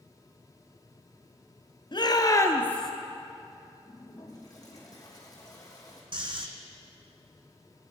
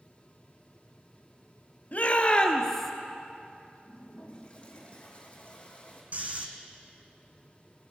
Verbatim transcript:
Lance!